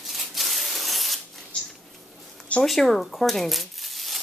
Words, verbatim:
I wish you were recording me.